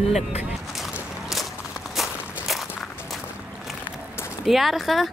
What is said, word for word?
Look. De jarige